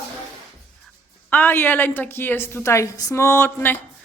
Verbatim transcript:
A jeleń taki jest tutaj smutny.